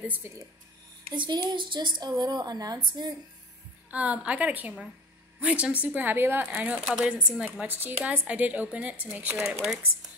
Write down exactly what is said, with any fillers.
this video. This video is just a little announcement. Um, I got a camera, which I'm super happy about. I know it probably doesn't seem like much to you guys. I did open it to make sure that it works.